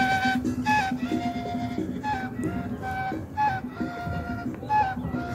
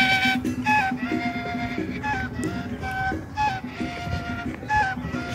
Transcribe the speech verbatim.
(no speech)